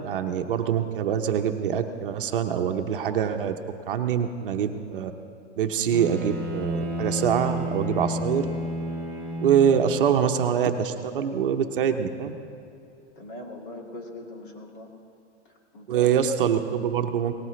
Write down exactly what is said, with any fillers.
يعني برضو ممكن ابقى انزل اجيب لي اكل مثلا، او اجيب لي حاجه تفك عني. ممكن اجيب بيبسي، اجيب حاجه ساقعه، او اجيب عصاير واشربها مثلا وانا قاعد بشتغل، وبتساعدني فاهم. تمام والله، كويس جدا ما شاء الله. ويا ممتاز. اسطى اللابتوب برضو ممكن